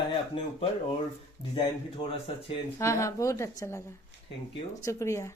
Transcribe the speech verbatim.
है अपने ऊपर और डिजाइन भी थोड़ा सा चेंज किया। हाँ हाँ बहुत अच्छा लगा, थैंक यू, शुक्रिया।